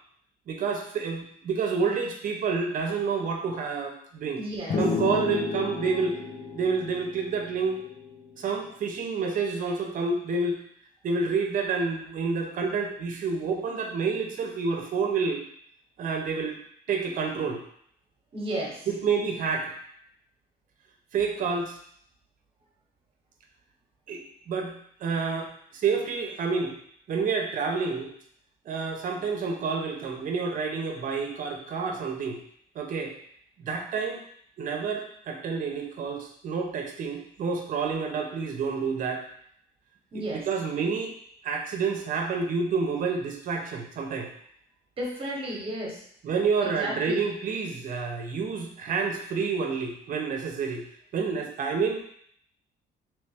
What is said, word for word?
because because old age people doesn't know what to have doing. Some Yes. call will come, they will they will they will click that link. Some phishing messages also come, they will they will read that, and in the content, if you open that mail itself, your phone will uh, they will take a control. It Yes. may be hacked, fake calls. But uh, safety, I mean, when we are traveling, uh, sometimes some call will come when you are riding a bike or car something. Okay, that time, never attend any calls, no texting, no scrolling and all, please don't do that. It- because Yes. many accidents happen due to mobile distraction sometimes. Definitely, yes. When you are uh, driving, Exactly. please uh, use hands free only when necessary. When nec- I mean,